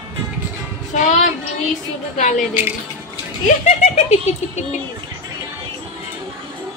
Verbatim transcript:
সব জিনিস শুধু গালে দেয়।